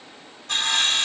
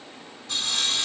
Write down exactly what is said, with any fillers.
(no speech)